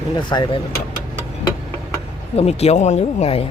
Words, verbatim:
นี่ก็ใส่ไปก็มีเกี๊ยวของมันอยู่ไง